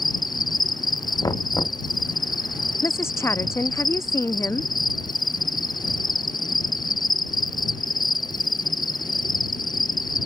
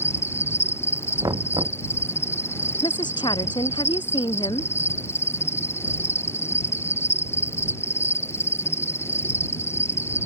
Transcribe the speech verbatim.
Missus Chatterton, have you seen him?